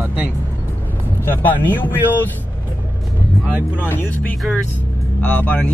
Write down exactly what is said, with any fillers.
I think. So I bought new wheels. I put on new speakers. Uh, bought a new